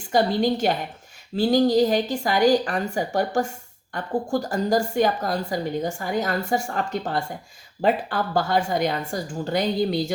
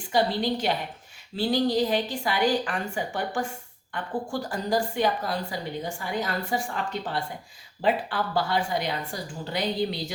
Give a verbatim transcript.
इसका मीनिंग क्या है? मीनिंग ये है कि सारे आंसर, पर्पस आपको खुद अंदर से आपका आंसर मिलेगा, सारे आंसर्स आपके पास हैं, बट आप बाहर सारे आंसर्स ढूंढ रहे हैं, ये मेजर